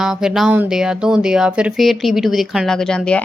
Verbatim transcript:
ਫਿਰ ਨਹਾਉਂਦੇ ਆ ਧੋਂਦੇ ਆ ਫਿਰ ਫਿਰ ਟੀ ਵੀ ਟੂਵੀ ਦੇਖਣ ਲੱਗ ਜਾਂਦੇ ਆ